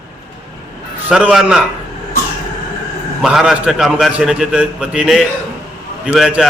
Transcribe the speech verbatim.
सर्वांना महाराष्ट्र कामगार सेनेच्या वतीने दिवाळीच्या